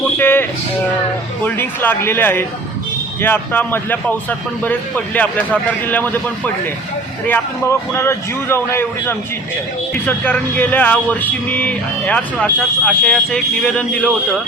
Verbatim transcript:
मोठे होल्डिंग्स लागलेले आहेत जे आता मधल्या पावसात पण बरेच पडले, आपल्या सातारा जिल्ह्यामध्ये पण पडले. तर यातून बाबा कुणाला जीव जाऊ नये एवढीच आमची इच्छा आहे. कारण गेल्या वर्षी मी याच अशाच आशयाचं एक निवेदन दिलं होतं